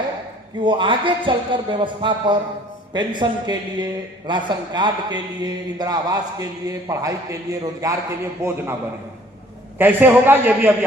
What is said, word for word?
कि वो आगे चलकर व्यवस्था पर पेंशन के लिए, राशन कार्ड के लिए, इंदिरा आवास के लिए, पढ़ाई के लिए, रोजगार के लिए बोझ ना बने। कैसे होगा ये भी अभी